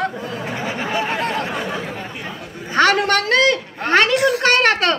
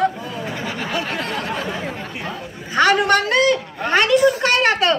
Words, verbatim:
हनुमानने हानीतून काय राहतं?